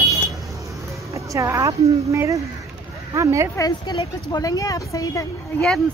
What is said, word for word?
अच्छा, आप मेरे हाँ मेरे फ्रेंड्स के लिए कुछ बोलेंगे आप? सही ये